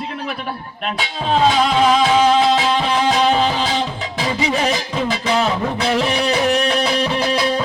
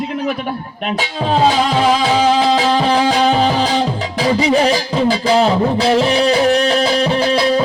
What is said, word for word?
മുടിവെക്കും കാവുകളെ